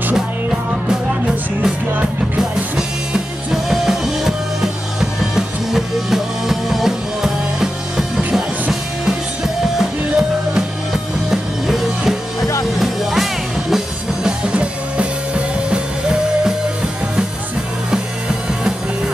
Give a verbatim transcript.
try it out, but I know she's got, cause she's the one to wait no more, cause she's the love. I got this. Hey!